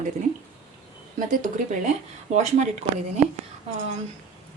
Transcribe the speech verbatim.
ಮಾಡಿದ್ದೀನಿ ಮತ್ತು ತೊಗರಿಬೇಳೆ ವಾಶ್ ಮಾಡಿ ಇಟ್ಕೊಂಡಿದ್ದೀನಿ.